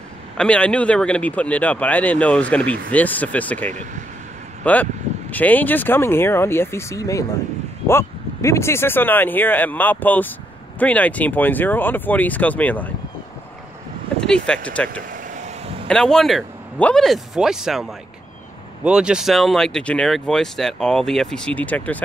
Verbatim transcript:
I mean, I knew they were going to be putting it up, but I didn't know it was going to be this sophisticated. But change is coming here on the F E C mainline. Well, B B T six oh nine here at milepost three nineteen point oh on the Florida East Coast mainline. At the defect detector. And I wonder, what would his voice sound like? Will it just sound like the generic voice that all the F E C detectors have?